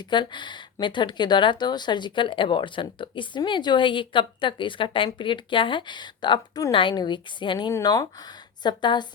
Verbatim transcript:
Surgical method के द्वारा, तो सर्जिकल एबॉर्शन। तो इसमें जो है ये कब तक, इसका टाइम पीरियड क्या है, तो अप टू नाइन वीक्स यानी नौ सप्ताह